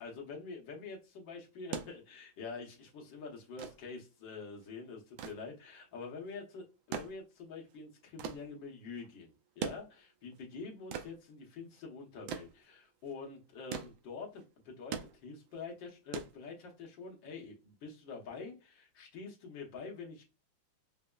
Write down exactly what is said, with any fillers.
Also wenn wir, wenn wir jetzt zum Beispiel, ja, ich, ich muss immer das Worst Case äh, sehen, das tut mir leid, aber wenn wir jetzt, wenn wir jetzt zum Beispiel ins kriminelle Milieu gehen, ja, wir begeben uns jetzt in die finstere Unterwelt und ähm, dort bedeutet Hilfsbereitschaft ja schon, ey, bist du dabei, stehst du mir bei, wenn ich